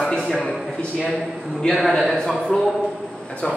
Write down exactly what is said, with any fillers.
yang efisien. Kemudian ada TensorFlow. TensorFlow